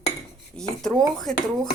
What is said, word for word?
її трохи-трохи